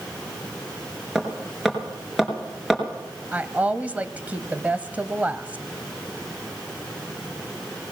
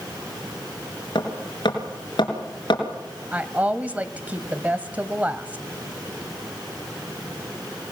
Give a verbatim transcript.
I always like to keep the best till the last.